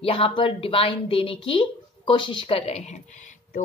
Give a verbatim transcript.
यहाँ पर डिवाइन देने की कोशिश कर रहे हैं। तो